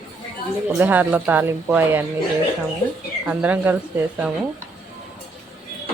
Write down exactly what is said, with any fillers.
పులిహోరలో తాలింపు అవన్నీ చేసాము, అందరం కలిసి చేసాము.